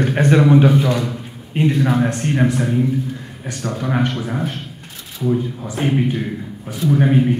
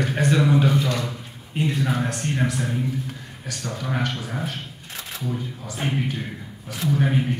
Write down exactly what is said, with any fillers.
Ezzel a mondattal indítanám el szívem szerint ezt a tanácskozást, hogy ha az építők, az Úr nem építi